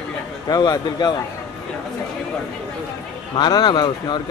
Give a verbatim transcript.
क्या हुआ दिल, क्या हुआ? मारा ना भाई उसने और